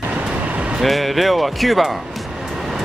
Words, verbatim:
えー、レオはきゅうばん。